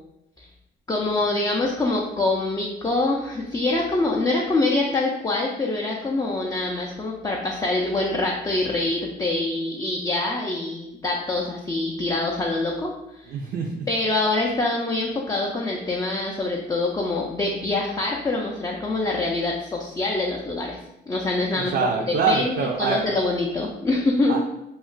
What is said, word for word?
como digamos como cómico, sí era como, no era comedia tal cual, pero era como nada más como para pasar el buen rato y reírte y, y ya, y datos así tirados a lo loco. Pero ahora he estado muy enfocado con el tema, sobre todo como de viajar, pero mostrar como la realidad social de los lugares. O sea, no es nada O más como sea, de claro, ven y claro. conoce lo bonito.